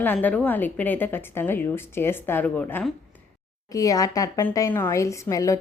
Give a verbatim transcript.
వాళ్ళందరూ ఆ లిక్విడ్ అయితే ఖచ్చితంగా యూస్ చేస్తారు కూడా. ఆ టర్పంటైన్ ఆయిల్ స్మెల్